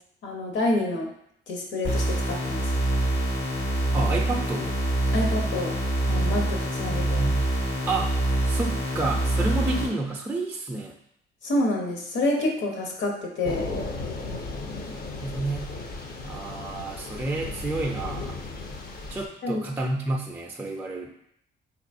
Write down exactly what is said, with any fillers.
あのだいにのディスプレイとして使ってます。あ、iPad？iPad を、あの Mac とつなげて。あ、そっか、それもできんのか。それいいっすね。そうなんです。それ結構助かってて。なるほどね。あー、それ強いな。ちょっと傾きますね、それ言われる。